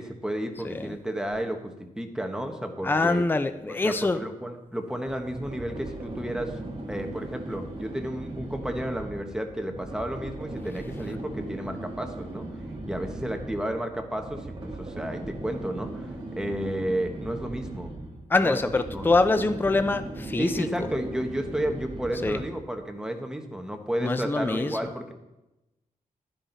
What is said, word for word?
se puede ir porque sí. tiene T D A y lo justifica, ¿no? O sea, porque, Ándale, o sea, eso. Lo, pon, lo ponen al mismo nivel que si tú tuvieras, eh, por ejemplo, yo tenía un, un compañero en la universidad que le pasaba lo mismo y se tenía que salir porque tiene marcapasos, ¿no? Y a veces se le activaba el marcapasos y pues, o sea, ahí te cuento, ¿no? Eh, no es lo mismo. Ándale, o sea, pero tú, tú hablas de un problema físico. Sí, exacto, yo, yo estoy, yo por eso sí. lo digo, porque no es lo mismo, no puedes no tratarlo igual porque...